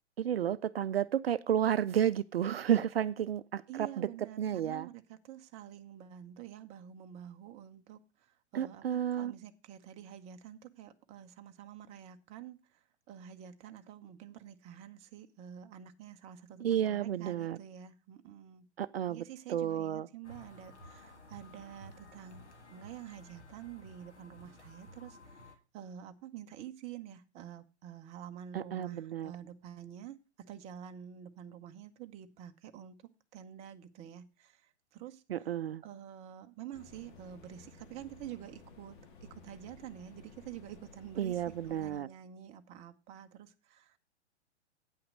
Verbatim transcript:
Ini loh, tetangga tuh kayak keluarga gitu, saking akrab Iya benar, deketnya karena ya. mereka tuh saling bantu ya, bahu-membahu untuk, eee, apa, kalau Heeh. misalnya kayak tadi hajatan tuh kayak, eee, sama-sama merayakan, eee, hajatan atau mungkin pernikahan si, eee, anaknya salah satu tetangga Iya mereka gitu bener. ya, mhm. Heeh, Iya sih saya juga inget betul. sih Mbak, ada ada tetangga yang hajatan di depan rumah saya terus, eee, apa, minta izin ya, eee eee, halaman Heeh, rumah, bener. eee, depannya atau jalan depan rumahnya tuh dipakai untuk tenda gitu ya. Terus, Heeh. eee, memang sih, eee, berisik tapi kan kita juga ikut ikut hajatan ya, jadi kita juga ikutan Iya berisik tuh bener. nyanyi-nyanyi apa-apa terus